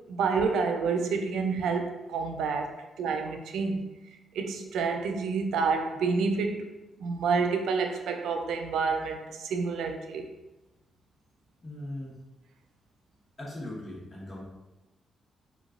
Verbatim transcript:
biodiversity and help combat climate change. It's strategy that benefit multiple aspects of the environment singularly. Mm, absolutely. And com-